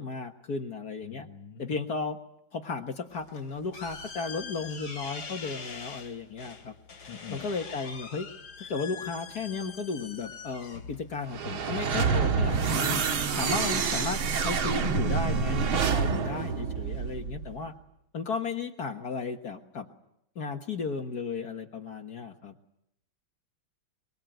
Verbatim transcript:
มากขึ้น อะไรอย่างเงี้ย แต่เพียงพอ พอผ่านไปสักพักหนึ่งเนาะ ลูกค้าก็จะลดลงจนน้อยเท่าเดิมแล้ว อะไรอย่างเงี้ยอะครับ อืมันอ ๆ ก็เลยกลายเป็นแบบ เฮ้ย ถ้าเกิดว่าลูกค้าแค่เนี้ย มันก็ดูเหมือนแบบ เอ่อ กิจการของผมก็ไม่ค่อยโตเท่าไร ถามว่ามันสามารถใช้ชีวิตอยู่ได้ไหม ก็พออยู่ได้เฉย ๆ อะไรอย่างเงี้ย แต่ว่ามันก็ไม่ได้ต่างอะไรจากกับงานที่เดิมเลย อะไรประมาณเนี้ยอะครับ